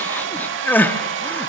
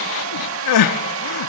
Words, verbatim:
(no speech)